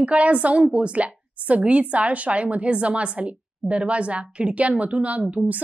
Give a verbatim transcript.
किंकाळ्या जाऊन पोहोचल्या. सगळी चाळ शाळेमध्ये जमा झाली. दरवाजा खिडक्यांमधून धुमस